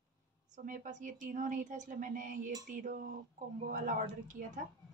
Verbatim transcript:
सो मेरे पास ये तीनों नहीं था, इसलिए मैंने ये तीनों कॉम्बो वाला ऑर्डर किया था।